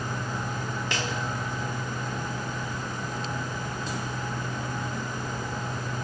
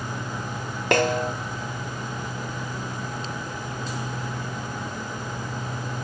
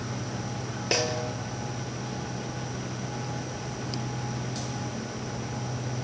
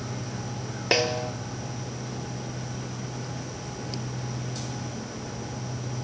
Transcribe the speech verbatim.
(no speech)